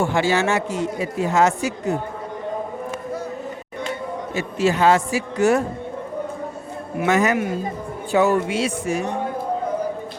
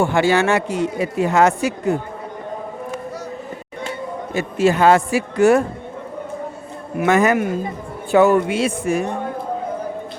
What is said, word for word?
हरियाणा की ऐतिहासिक ऐतिहासिक मुहिम चौबीस